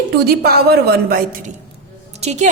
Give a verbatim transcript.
To the power one by three, ठीक है।